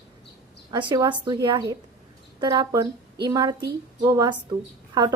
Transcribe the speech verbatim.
असे वास्तू हे आहेत. तर आपण इमारती व वास्तू हा